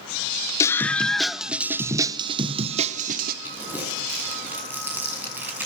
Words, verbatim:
(no speech)